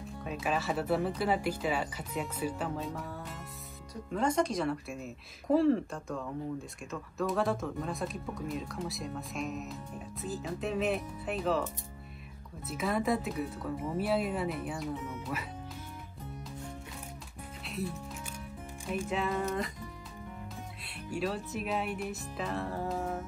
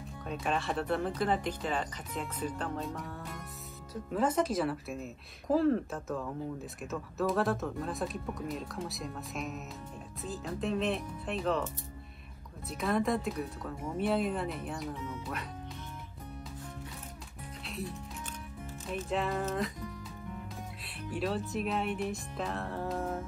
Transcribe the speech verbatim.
これから肌寒くなってきたら活躍すると思います。ちょっと紫じゃなくてね、紺だとは思うんですけど、動画だと紫っぽく見えるかもしれません。次よんてんめ、最後。こう時間経ってくるとこのもみあげがね嫌なのこれはい、じゃーん色違いでした。